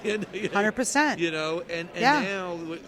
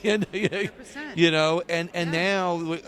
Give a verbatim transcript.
one hundred percent. You know, and, and yeah. now